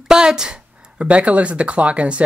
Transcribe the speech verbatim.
But Rebecca looks at the clock and says,